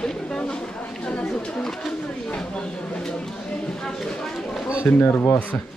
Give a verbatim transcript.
Ще нерваса.